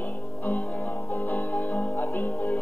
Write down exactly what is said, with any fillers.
(no speech)